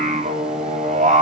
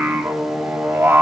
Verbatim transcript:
(no speech)